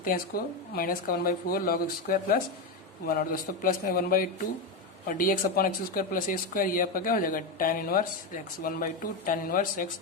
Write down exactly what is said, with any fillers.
हैं इसको माइनस का one by four log x square plus one, और दोस्तों प्लस में वन बाई टू और D x upon x square plus ए स्क्वायर, ये आपका क्या हो जाएगा tan inverse x, one by two tan inverse x